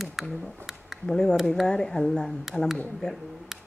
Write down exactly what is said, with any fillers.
volevo, volevo arrivare all'hamburger.